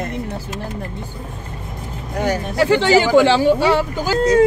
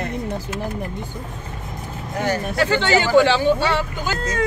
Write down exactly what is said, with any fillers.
Hymne national na biso. Eh, fait to yekola ngo.